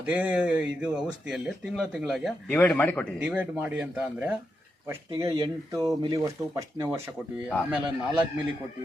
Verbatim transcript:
ಅದೇ ಇದು ಔಷಧಿಯಲ್ಲಿ ತಿಂಗಳ ತಿಂಗಳಿಗೆ ಡಿವೈಡ್ ಮಾಡಿ ಕೊಟ್ಟಿದ್ದೀವಿ. ಡಿವೈಡ್ ಮಾಡಿ ಅಂತ ಅಂದರೆ ಫಸ್ಟಿಗೆ ಎಂಟು ಮಿಲಿ ಅಷ್ಟು ಫಸ್ಟ್ನೇ ವರ್ಷ ಕೊಟ್ಟಿವಿ, ಆಮೇಲೆ ನಾಲ್ಕು ಮಿಲಿ ಕೊಟ್ಟಿವಿ.